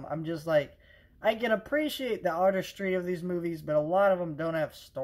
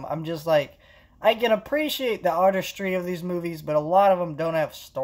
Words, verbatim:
I'm just like, I can appreciate the artistry of these movies, but a lot of them don't have story.